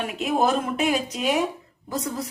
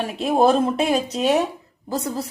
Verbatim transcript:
இன்னைக்கு ஒரு முட்டையை வச்சு புசு புசு